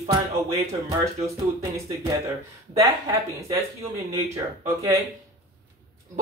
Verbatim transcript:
find a way to merge those two things together. That happens. That's human nature, okay?